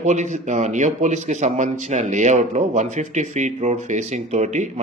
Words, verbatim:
Neopolis కి సంబంధించిన layout లో one fifty feet road facing తోటి